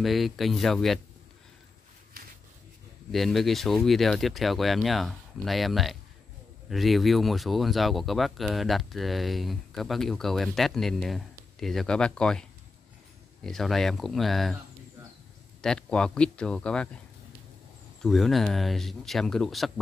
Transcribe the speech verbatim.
với kênh Giao Việt. Đến với cái số video tiếp theo của em nhá. Hôm nay em lại review một số con dao của các bác đặt, các bác yêu cầu em test nên để cho các bác coi. Thì sau này em cũng test qua quýt cho các bác. Chủ yếu là xem cái độ sắc